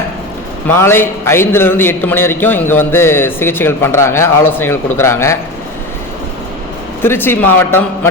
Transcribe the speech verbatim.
மாலை ஐந்துலேருந்து எட்டு மணி வரைக்கும் இங்கே வந்து சிகிச்சைகள் பண்ணுறாங்க, ஆலோசனைகள் கொடுக்குறாங்க. திருச்சி மாவட்டம்